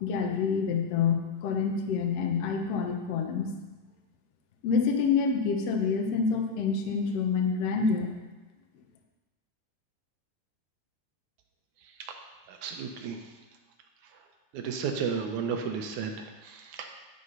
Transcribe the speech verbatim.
gallery with the Corinthian and iconic columns. Visiting it gives a real sense of ancient Roman grandeur. Absolutely. That is such a wonderfully said.